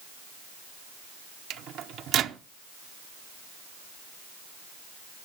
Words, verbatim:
(no speech)